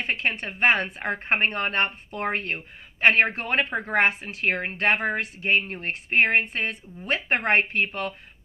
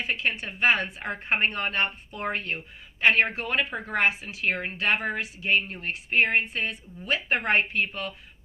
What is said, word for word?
significant events are coming on up for you, and you're going to progress into your endeavors, gain new experiences with the right people,